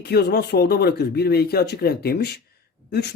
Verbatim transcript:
ikiyi o zaman solda bırakıyoruz. bir ve iki açık renkteymiş. üç